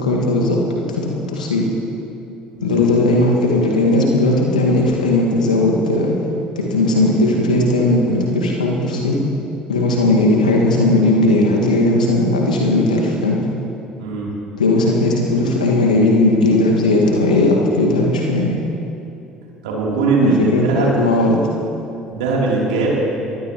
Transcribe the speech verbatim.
كنت بالظبط بتكتب التفصيل بدل أي حاجة كده، لكن الناس دلوقتي بتعمل إيه؟ تلاقي تزود تكتب مثلا متكتبش بلاي ستايل، متكتبش حاجة تفصيل، تلاقي مثلا جايبين حاجة مثلا مليون جنيه، هتلاقي مثلا معديش المية ألف، فاهم؟ امم تلاقي مثلا بيستثمروا في حاجة جايبين كيلو دهب زيادة، فهي أرض كيلو دهب مش فاهم. طب وكون ان الدهب ما هو الدهب اللي اتجاب